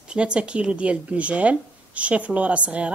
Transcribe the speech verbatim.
ثلاثة كيلو ديال الدنجال شيف لورا صغيره.